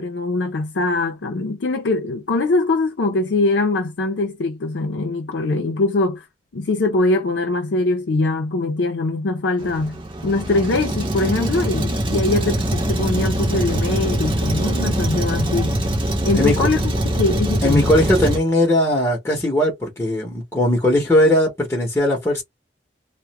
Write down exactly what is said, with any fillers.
¿no? Una casaca. Tiene que, con esas cosas como que sí, eran bastante estrictos en, en mi cole. Incluso sí se podía poner más serio si ya cometías la misma falta unas tres veces, por ejemplo, y, y ahí ya te, te ponían procedimientos, ¿no? Una sanción así. En En mi, tu co- cole, sí, sí, en mi sí. colegio también era casi igual, porque como mi colegio era, pertenecía a la fuerza